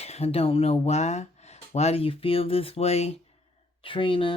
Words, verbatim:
I don't know why. Why do you feel this way, Trina?